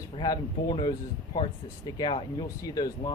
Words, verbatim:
For having bull noses, the parts that stick out, and you'll see those lines.